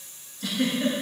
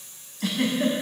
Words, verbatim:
(no speech)